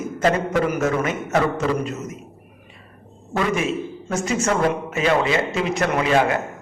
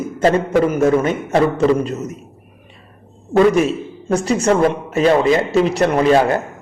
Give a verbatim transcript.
தனிப்பெருங்கருணை அருட்பெரும் ஜோதி குருஜி மிஸ்டிக் செல்வம் ஐயாவுடைய TV channel வழியாக